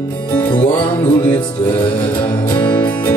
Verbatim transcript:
the one who lives there.